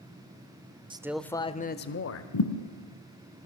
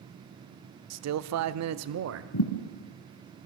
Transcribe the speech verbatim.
Still five minutes more.